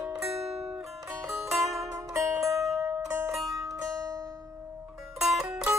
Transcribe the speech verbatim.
(no speech)